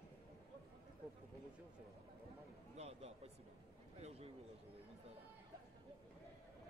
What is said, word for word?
Фотку получил вчера? Нормально? Да, да, спасибо. Я уже и выложил, не знаю.